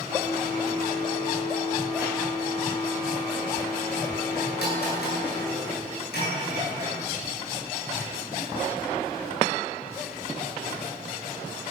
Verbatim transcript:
(no speech)